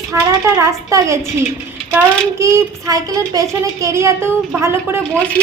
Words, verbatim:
সারাটা রাস্তা গেছি, কারণ কি সাইকেলের পেছনে কেরিয়াতেও ভালো করে বসি